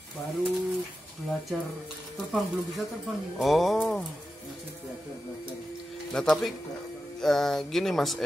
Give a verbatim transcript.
Baru belajar terbang, belum bisa terbang. Oh. Masih belajar belajar. Nah tapi uh, gini Mas.